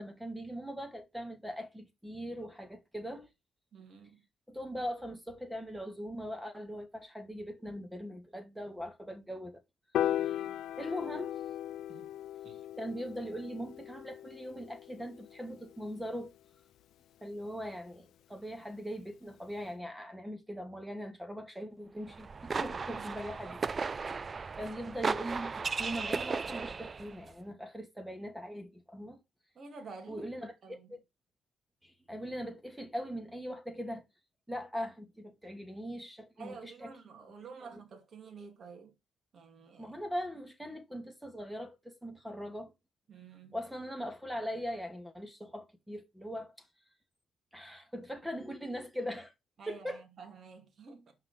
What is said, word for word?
لما كان بيجي ماما بقى كانت تعمل بقى اكل كتير وحاجات كده، مم. وتقوم بقى واقفه من الصبح تعمل عزومه بقى اللي هو ينفعش حد يجي بيتنا من غير ما يتغدى، وعارفه بقى الجو ده. المهم كان بيفضل يقول لي مامتك عامله كل يوم الاكل ده، انتوا بتحبوا تتمنظروا. فاللي هو يعني طبيعي حد جاي بيتنا، طبيعي يعني هنعمل كده، امال يعني هنشربك شاي وتمشي؟ الطريقه دي كان يفضل يقول لي تحكينا من غير ما تكونش تحكينا، يعني انا في اخر السبعينات عادي فاهمه، ايه ده ده ويقول لي قليل انا قوي. بتقفل يقول لي انا بتقفل قوي من اي واحده كده، لا انت ما بتعجبنيش، شكلي ما ايوه قولي بتشتكي. لهم قول لهم ما خطفتني ليه طيب ما هو يعني. انا بقى المشكله انك كنت لسه صغيره، كنت لسه متخرجه، مم. واصلا انا مقفول عليا، يعني ماليش صحاب كتير، اللي هو كنت فاكره ان كل الناس كده. ايوه ايوه فاهماكي.